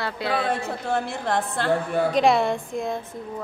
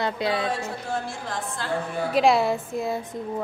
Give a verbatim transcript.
Aprovecho toda mi raza. Gracias, igual.